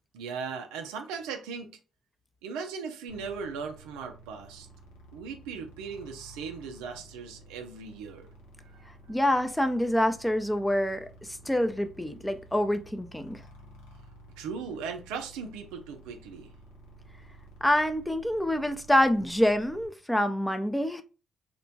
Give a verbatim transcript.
Yeah, and sometimes I think, imagine if we never learned from our past. We'd be repeating the same disasters every year. Yeah, some disasters were still repeat, like overthinking. True, and trusting people too quickly. And thinking we will start gym from Monday.